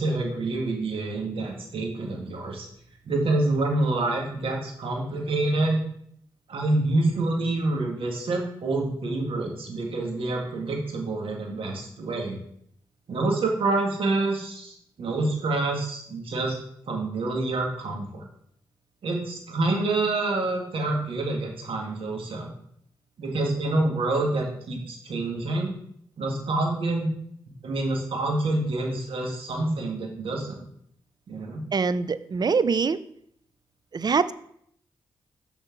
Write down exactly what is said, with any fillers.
to agree with you in that statement of yours because when life gets complicated, I usually revisit old favorites because they are predictable in the best way. No surprises, no stress, just familiar comfort. It's kind of therapeutic at times also because in a world that keeps changing, nostalgia, I mean, nostalgia gives us something that doesn't, you know? And maybe that's